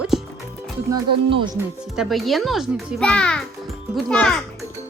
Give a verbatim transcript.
Тут треба ножниці. Тебе є ножниці, Іван? Так. Будь ласка.